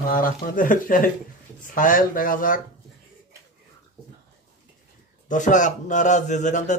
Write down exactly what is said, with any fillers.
আর আপনাদের সেই সাহেল দেখা যাক। দর্শক আপনারা যে যেখান থেকে